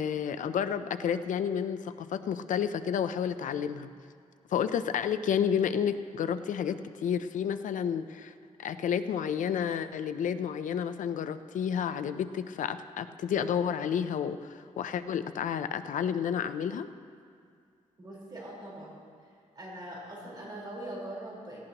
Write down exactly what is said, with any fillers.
آآ أجرّب أكلات يعني من ثقافات مختلفة كده وأحاول أتعلّمها. فقُلت أسألِك يعني بما إنِّك جرّبتِ حاجات كتير، في مثلًا أكلات معيّنة لبلاد معيّنة مثلًا جرّبتيها عجبتِك فأب أبتدي أدوّر عليها و وأحاول أتع أتعلّم إن أنا أعملها؟ بُصّي، آه طبعًا. أنا أصلًا أنا غاوية أجرّب